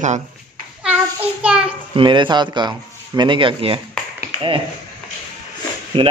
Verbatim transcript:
साथ मेरे साथ का मैंने क्या किया है?